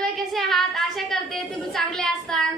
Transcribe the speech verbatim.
कैसे आहात? आशा करते तुम्ही चांगले असताल.